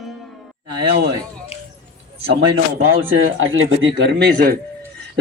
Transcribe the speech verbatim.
આયા હોય, સમયનો અભાવ છે, આટલી બધી ગરમી છે,